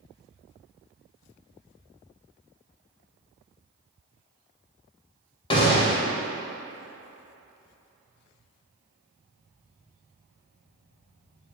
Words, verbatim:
(no speech)